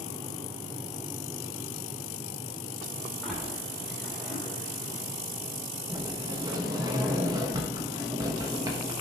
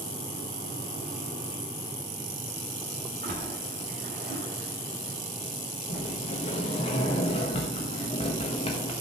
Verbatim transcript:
(no speech)